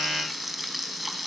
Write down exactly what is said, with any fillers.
(no speech)